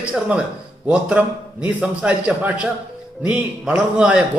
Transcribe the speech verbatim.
ചേർന്നവൻ, ഗോത്രം, നീ സംസാരിച്ച ഭാഷ, നീ വളർന്നതായ